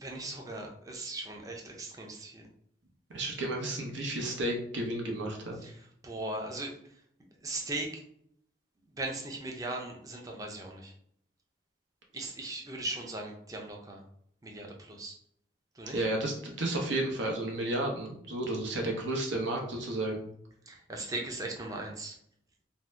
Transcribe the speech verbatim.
Wenn nicht sogar, ist schon echt extremst viel. Ich würde gerne mal wissen, wie viel Steak Gewinn gemacht hat. Boah, also Steak, wenn es nicht Milliarden sind, dann weiß ich auch nicht. Ich, ich würde schon sagen, die haben locker Milliarde plus. Du Ja, nicht? ja, das, das auf jeden Fall. So eine Milliarden. So, das ist ja der größte Markt sozusagen. Ja, Steak ist echt Nummer eins.